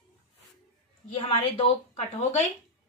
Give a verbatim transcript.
ये हमारे दो कट हो गए।